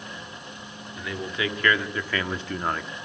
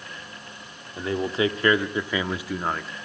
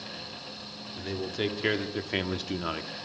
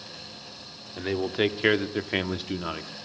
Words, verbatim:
and they will take care that their families do not again.